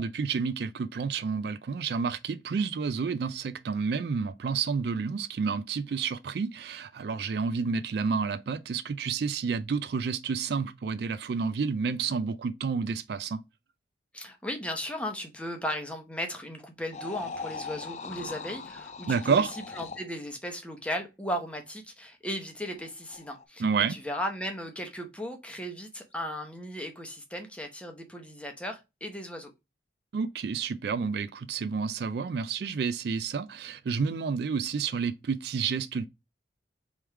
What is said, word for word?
Depuis que j'ai mis quelques plantes sur mon balcon, j'ai remarqué plus d'oiseaux et d'insectes, hein, même en plein centre de Lyon, ce qui m'a un petit peu surpris. Alors j'ai envie de mettre la main à la pâte. Est-ce que tu sais s'il y a d'autres gestes simples pour aider la faune en ville, même sans beaucoup de temps ou d'espace, hein? Oui, bien sûr, hein, tu peux par exemple mettre une coupelle d'eau hein, pour les oiseaux ou les abeilles, ou tu peux D'accord? aussi planter des espèces locales ou aromatiques et éviter les pesticides, hein. Et Ouais. tu verras, même euh, quelques pots créent vite un mini écosystème qui attire des pollinisateurs et des oiseaux. Ok, super. Bon, bah écoute, c'est bon à savoir. Merci, je vais essayer ça. Je me demandais aussi sur les petits gestes